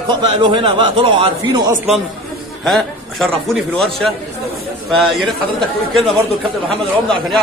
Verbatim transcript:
بقى له هنا بقى طلعوا عارفينه اصلا، ها شرفوني في الورشه، فيا ريت حضرتك تقول كلمه برضو الكابتن محمد العمده عشان